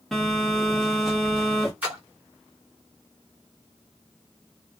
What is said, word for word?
(no speech)